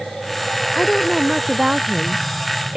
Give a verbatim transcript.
I don't know much about him,